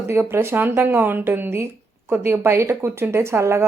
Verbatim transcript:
కొద్దిగా ప్రశాంతంగా ఉంటుంది. కొద్దిగా బయట కూర్చుంటే చల్లగా